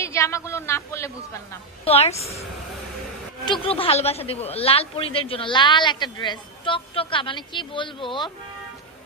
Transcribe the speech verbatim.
এই জামাগুলো না পরলে বুঝবেন না। টুকরো ভালোবাসা দিব লাল পরীদের জন্য, লাল একটা ড্রেস টকটকা, মানে কি বলবো